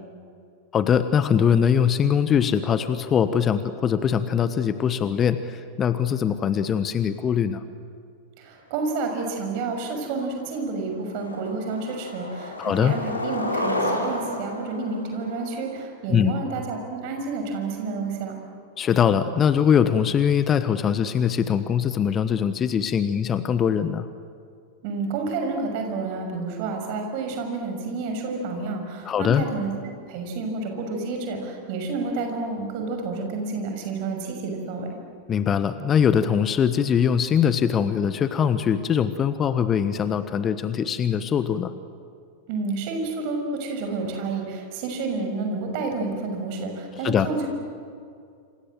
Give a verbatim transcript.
好的，那很多人呢用新工具时怕出错，不想或者不想看到自己不熟练，那公司怎么缓解这种心理顾虑呢？公司啊可以强调试错呢是进步的一部分，鼓励互相支持，还可以安好的，排低门槛的小练习啊，或者匿名提问专区，也能够让大嗯，家更安心的尝试新的东西了。学到了。那如果有同事愿意带头尝试新的系统，公司怎么让这种积极性影响更多人呢？嗯，公开的认可带头人啊，比如说啊，在会议上分享经验、树立榜样，那带好的，头人进行培训或者互助机制，也是能够带动更多同事跟进的，形成了积极的氛围。明白了。那有的同事积极用新的系统，有的却抗拒，这种分化会不会影响到团队整体适应的速度呢？嗯，适应速度确实会有差异，新适应的人呢能够带动一部分同事，但是抗是的，拒